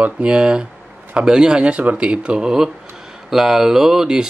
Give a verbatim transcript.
kabelnya hanya seperti itu. Lalu di